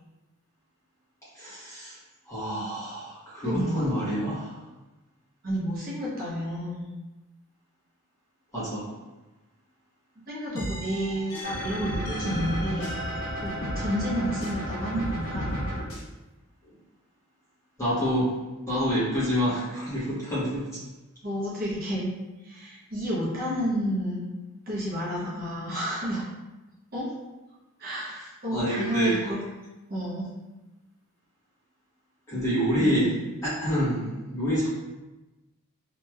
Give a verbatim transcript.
아, 그런 동안 말이야. 아니, 못생겼다며. 맞아. 못생겨도 뭐 내가 배우고 느낄 수 있는데 그 전체는 못생겼다고 하는 거니까. 나도, 나도 예쁘지만 말 못하는 거지. 뭐 되게 이해 못하는 듯이 말하다가 어? 너무 아니, 근데, 당연한 거. 어. 근데 요리, 요리